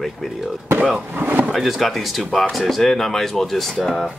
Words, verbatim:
make videos. Well, I just got these two boxes and I might as well just uh,